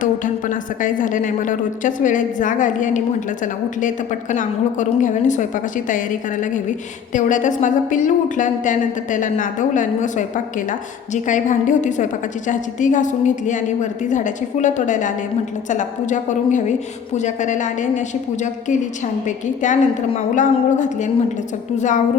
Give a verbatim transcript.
कवठण, पण असं काही झालं नाही. मला रोजच्याच वेळेत जाग आली आणि म्हटलं चला उठले तर पटकन आंघोळ करून घ्यावी आणि स्वयंपाकाची तयारी करायला घ्यावी. तेवढ्यातच माझा पिल्लू उठला आणि त्यानंतर त्याला नादवलं आणि मग स्वयंपाक केला. जी काही भांडी होती स्वयंपाकाची चहाची ती घासून घेतली आणि वरती झाडाची फुलं तोडायला आले. म्हटलं चला पूजा करून घ्यावी. पूजा करायला आले आणि अशी पूजा केली छानपैकी. त्यानंतर माऊला आंघोळ घातली आणि म्हटलं चल तुझं आवरून